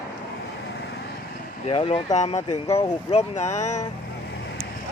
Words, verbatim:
เดี๋ยวหลวงตามาถึงก็หุบร่มนะ